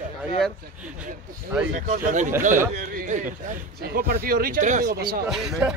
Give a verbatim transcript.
Javier. Ahí. Mejor partido Richard el domingo pasado.